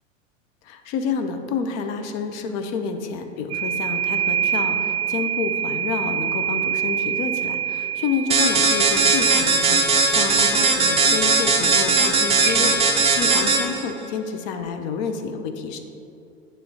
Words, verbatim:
是这样的，动态拉伸适合训练前，比如说像开合跳、肩部环绕，能够帮助身体热起来。训练之后呢，可以做静态练习，像按拉腿、伸腹，能够放松肌肉，预防酸痛。坚持下来，柔韧性也会提升。